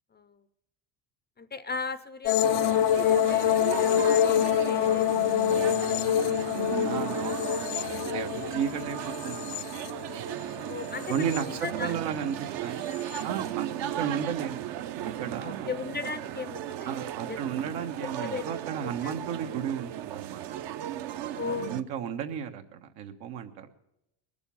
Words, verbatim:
ఓహ్! అంటే ఆ సూర్యాస్తమం అయ్యేసరికి చీకటయిపోతుందంటారా? ఆ! అంటే అట్లా చీకటయిపోతుందనమాట. అంటే కొన్ని నక్షత్రాలలా బయటికెళ్ళడానికి కనిపిస్తాయి. ఆ! అక్కడ ఉండలేము. అక్కడ ఓకే. ఉండడానికేముండదా? ఆ! అక్కడ జస్ట్ ఉండడానికేం లేదు. అక్కడ చూడడానికే. హనుమంతుడి గుడి ఉంటుందనమాట. ఓహ్! ఇంకా ఉండనియ్యరక్కడ. ఎళ్ళిపోమంటారు.